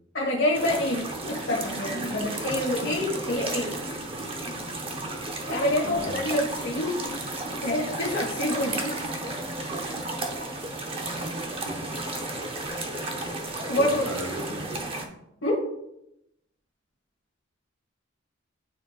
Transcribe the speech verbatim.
انا جايبه ايه؟ لما ايه وايه هي ايه؟ اعمل ايه فوق ثمانية وتسعين تسعة وتسعين ونص برضه